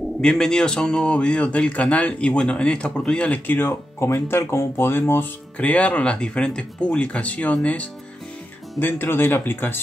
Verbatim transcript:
Bienvenidos a un nuevo video del canal y bueno, en esta oportunidad les quiero comentar cómo podemos crear las diferentes publicaciones dentro de la aplicación